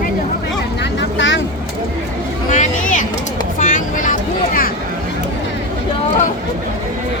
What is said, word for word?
ให้เดินเข้าไปแบบนั้นนับตังค์มานี่ฟังเวลาพูดอ่ะเดี๋ยว